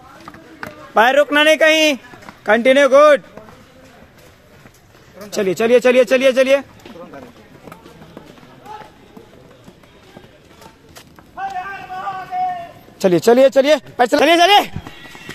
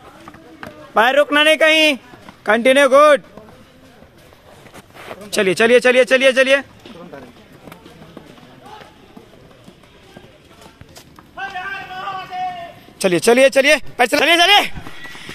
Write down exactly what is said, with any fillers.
पैर रुकना नहीं कहीं, कंटिन्यू, गुड। चलिए चलिए चलिए चलिए चलिए। चलिए चलिए चलिए चलिए चलिए